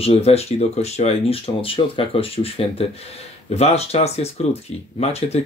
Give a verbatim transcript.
którzy weszli do Kościoła i niszczą od środka Kościół Święty. Wasz czas jest krótki. Macie tylko